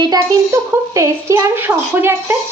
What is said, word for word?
এটা কিন্তু খুব টেস্টি আর সহজ একটা